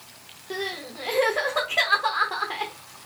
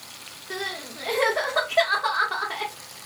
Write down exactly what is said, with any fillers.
Oh, God.